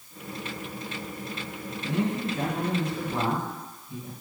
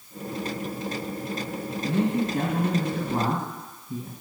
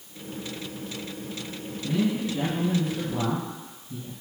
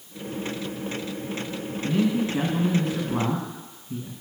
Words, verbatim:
Ini jangan lupa